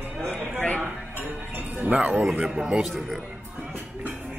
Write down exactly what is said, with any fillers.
Right? Not all of it, but most of it.